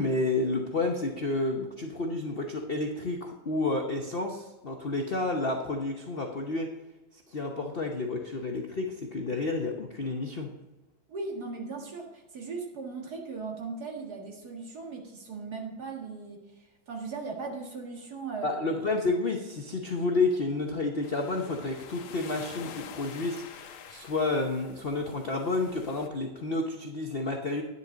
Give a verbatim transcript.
Mais le problème, c'est que que tu produises une voiture électrique ou euh, essence, dans tous les cas, la production va polluer. Ce qui est important avec les voitures électriques, c'est que derrière, il n'y a aucune émission. Oui, non, mais bien sûr, c'est juste pour montrer qu'en tant que tel, il y a des solutions, mais qui sont même pas les. Enfin, je veux dire, il n'y a pas de solution. euh, Bah, le problème, c'est que oui, si, si tu voulais qu'il y ait une neutralité carbone, il faudrait que toutes tes machines qui produisent soient, euh, soient neutres en carbone, que par exemple les pneus que tu utilises, les matériaux.